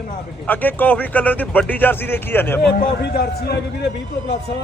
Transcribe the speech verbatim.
ਅੱਗੇ ਕਾਫੀ ਕਲਰ ਦੀ ਵੱਡੀ ਜਰਸੀ ਦੇਖੀ ਜਾਂਦੇ ਆਪਾਂ। ਇਹ ਕਾਫੀ ਜਰਸੀ ਆ ਵੀਰੇ ਵੀਹ ਤੋਂ ਪਲੱਸ